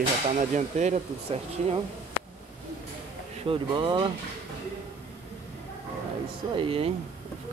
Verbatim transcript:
Já tá na dianteira, tudo certinho, ó. Show de bola. É isso aí, hein?